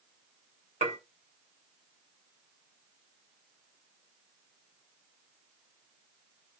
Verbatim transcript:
(no speech)